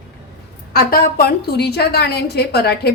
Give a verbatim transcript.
आता आपण तुरीच्या दाण्यांचे पराठे